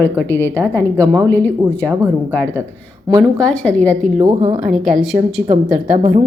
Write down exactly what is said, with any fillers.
बळकटी देतात आणि गमावलेली ऊर्जा भरून काढतात. मनुका शरीरातील लोह आणि कॅल्शियमची कमतरता भरून